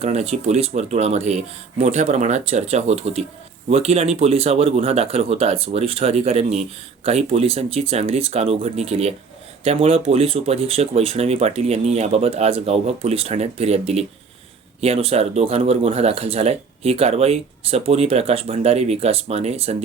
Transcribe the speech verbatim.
प्रकरणाची पोलीस वर्तुळामध्ये मोठ्या प्रमाणात चर्चा होत होती। वकील आणि पोलिसावर गुन्हा दाखल होताच वरिष्ठ अधिकाऱ्यांनी काही पोलिसांची चांगलीच कानउघडणी केली आहे। त्यामुळे पोलीस उपअधीक्षक वैष्णवी पाटील यांनी याबाबत आज गावभाग पोलीस ठाण्यात फिर्याद दिली। यानुसार दोघांवर गुन्हा दाखल झालाय। ही कारवाई सपोनी प्रकाश भंडारे, विकास माने, संदीप